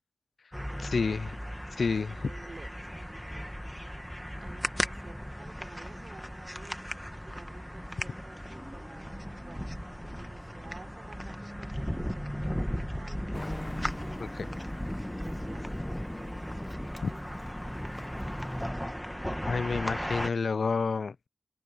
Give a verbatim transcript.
Sí, sí. Lejos. Aunque es cierto que la naturaleza ha dado grandes conciencias también como, bueno, quisiera cerrar la conversación preguntándote Ok. Ay, me imagino y luego